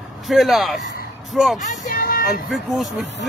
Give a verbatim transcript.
trailers, trucks, and vehicles with